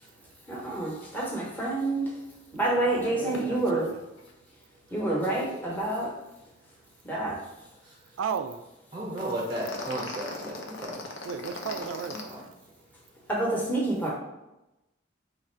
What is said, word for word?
Uh-uh, that's my friend. By the way, Jason, you were, you were right about that. Oh. Oh, no. What that? Wait, which part was I right about? About the sneaky part.